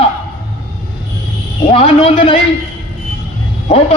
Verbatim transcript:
वहां नोंद नहीं हो